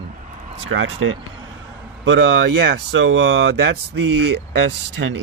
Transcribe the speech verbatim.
scratched it. But uh, yeah, so uh, that's the S ten